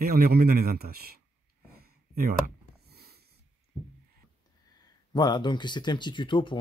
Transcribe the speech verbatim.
Et on les remet dans les entaches. Et voilà. Voilà, donc c'était un petit tuto pour